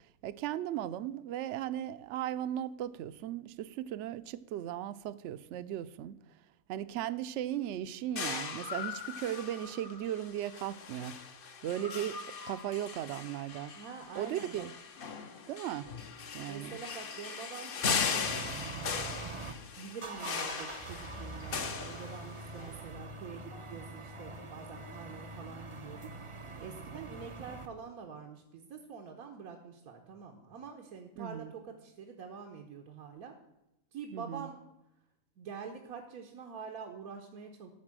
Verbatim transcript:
E, kendi malın ve hani hayvanını otlatıyorsun. İşte sütünü çıktığı zaman satıyorsun, ediyorsun. Hani kendi şeyin ya, işin ya. Mesela hiçbir köylü ben işe gidiyorum diye kalkmıyor. Böyle bir kafa yok adamlarda. Ha, o diyor ki, değil mi? Yani. Mesela bak benim babam giderim çocukluğumda. Babamızda mesela köye gidip yazın işte bazen tarlaya falan gidiyorduk. Eskiden inekler falan da varmış bizde, sonradan bırakmışlar, tamam mı? Ama işte tarla Hı-hı. tokat işleri devam ediyordu hala. Ki babam Hı-hı. geldi kaç yaşına hala uğraşmaya